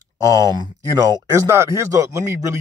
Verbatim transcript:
Um, you know, it's not, here's the, let me really